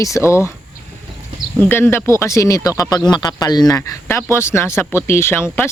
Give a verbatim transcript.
Guys, oh, ganda po kasi nito kapag makapal na. Tapos nasa puti siyang pas